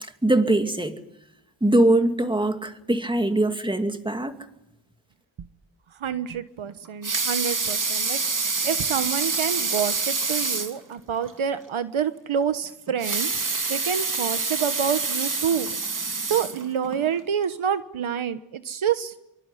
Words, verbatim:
The basic, don't talk behind your friend's back. one hundred percent one hundred percent like if someone can gossip to you about their other close friend, they can gossip about you too. So loyalty is not blind, it's just